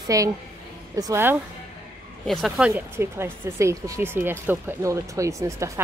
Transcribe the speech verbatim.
thing as well. Yes, yeah, so I can't get too close to see because you see they're still putting all the toys and stuff out.